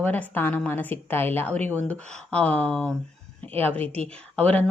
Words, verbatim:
ಅವರ ಸ್ಥಾನಮಾನ ಸಿಗ್ತಾ ಇಲ್ಲ, ಅವರಿಗೆ ಒಂದು ಯಾವ ರೀತಿ ಅವರನ್ನು